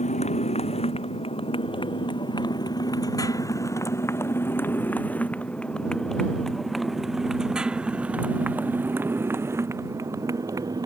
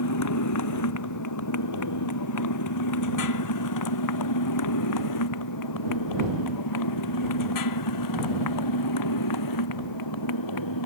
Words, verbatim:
(no speech)